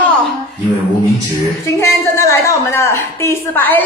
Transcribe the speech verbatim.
因为无名指。今天真的来到我们的第四把 A。